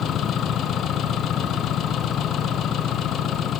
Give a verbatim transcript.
(no speech)